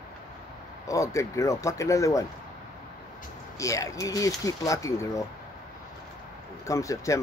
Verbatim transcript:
Oh, good girl. Pluck another one. Yeah, you, you just keep plucking, girl. Come September.